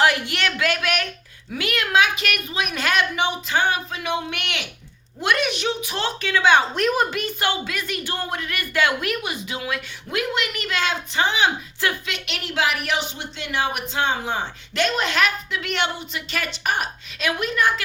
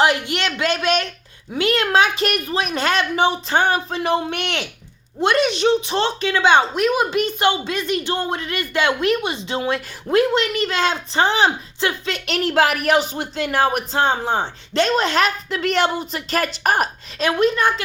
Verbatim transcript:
a year, baby. Me and my kids wouldn't have no time for no man. What is you talking about? We would be so busy doing what it is that we was doing, we wouldn't even have time to fit anybody else within our timeline. They would have to be able to catch up. And we're not going